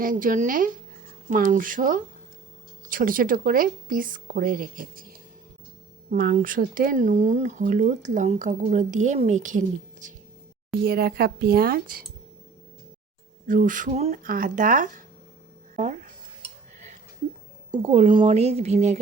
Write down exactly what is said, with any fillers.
এর জন্যে মাংস ছোট ছোট করে পিস করে রেখেছি। মাংসতে নুন, হলুদ, লঙ্কা গুঁড়ো দিয়ে মেখে নিচ্ছি। দিয়ে রাখা পেঁয়াজ, রসুন, আদা, গোলমরিচ, ভিনেগার